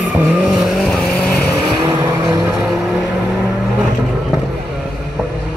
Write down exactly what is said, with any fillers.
(no speech)